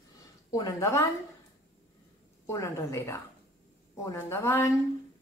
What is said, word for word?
Un endavant, un enrere, un endavant,